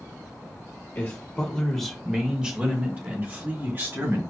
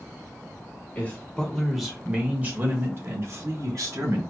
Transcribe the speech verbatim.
If Butler's mange liniment and flea exterminate